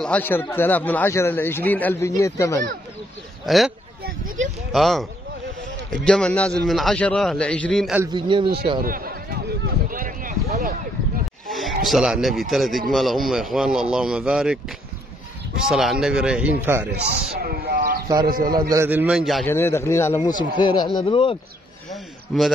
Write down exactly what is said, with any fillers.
عشرة آلاف من عشرة ل عشرين ألف جنيه الثمن. ايه؟ اه الجمل نازل من عشرة ل عشرين ألف جنيه من سعره. الصلاة على النبي، ثلاث اجمال هم يا اخواننا، اللهم بارك. الصلاة على النبي، رايحين فارس. فارس اولاد بلد المنجا، عشان ايه؟ داخلين على موسم خير احنا دلوقتي.